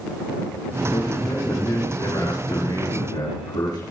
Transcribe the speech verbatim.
After reading that first